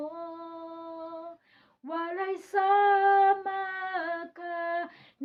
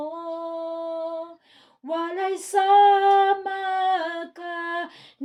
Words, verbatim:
walay sama ka